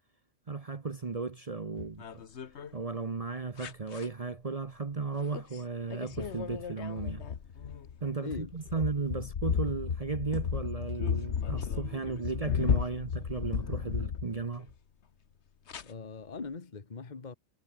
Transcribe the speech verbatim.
اروح اكل سندوتش او Now the zipper. او لو معايا فاكهة او اي حاجة اكلها لحد ما اروح Oops, I guess واكل you في didn't want البيت to في go down العموم like يعني. that. انت ايه بتحب مثلا البسكوت والحاجات ديت ولا ال- شوف على مثلا الصبح يعني ليك اكل معين تاكله قبل ما تروح الجامعة؟ آه انا مثلك ما احب